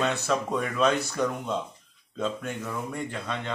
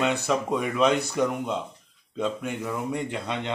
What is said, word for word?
मैं सबको एडवाइस करूंगा कि अपने घरों में जहां जहां